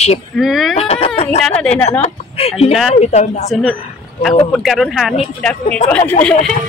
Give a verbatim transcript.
Ship. Hmm, ina na din na no. Ala, sunod. Ako pud karon hani pud ako ngikon.